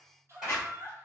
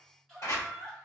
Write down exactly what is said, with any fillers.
(no speech)